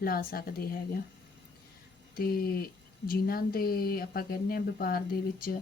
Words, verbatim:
ਲਾ ਸਕਦੇ ਹੈਗੇ। ਤੇ ਜਿਨ੍ਹਾਂ ਦੇ ਆਪਾਂ ਕਹਿੰਦੇ ਆ ਵਪਾਰ ਦੇ ਵਿੱਚ